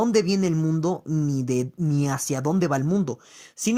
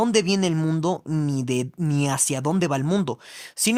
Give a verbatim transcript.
dónde viene el mundo ni, de, ni hacia dónde va el mundo, sino